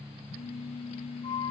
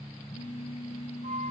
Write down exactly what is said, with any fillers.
(no speech)